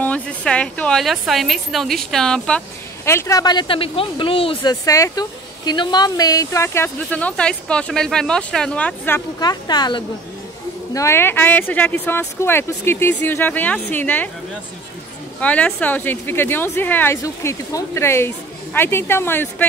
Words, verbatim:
onze, certo? Olha só, imensidão de estampa. Ele trabalha também com blusas, certo? Que no momento aqui as blusas não estão expostas, mas ele vai mostrar no WhatsApp o catálogo. Não é? Aí essas já aqui são as cuecas, os kitzinhos já vem assim, né? Já vem assim os kitzinhos. Olha só, gente, fica de onze reais o kit com três. Aí tem tamanhos